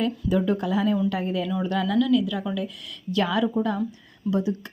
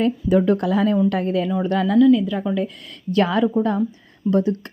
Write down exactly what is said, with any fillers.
ದೊಡ್ಡ ಕಲಹನೇ ಉಂಟಾಗಿದೆ. ನೋಡಿದ್ರೆ ನಾನು ನಿದ್ರಾಕೊಂಡೆ. ಯಾರು ಕೂಡ ಬದುಕ್